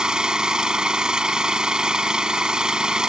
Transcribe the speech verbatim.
(no speech)